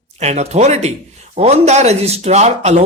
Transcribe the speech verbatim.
and authority on the registrar alone